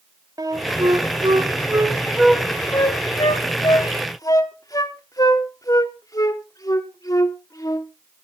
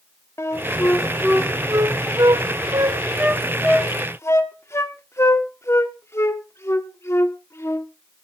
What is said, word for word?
(no speech)